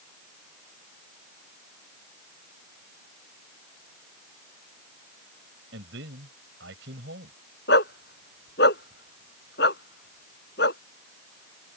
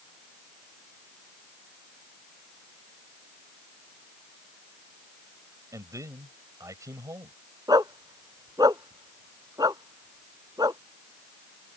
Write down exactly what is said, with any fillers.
And then I came home.